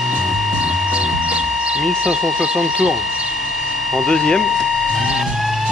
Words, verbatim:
mille cinq cent soixante tours en deuxième.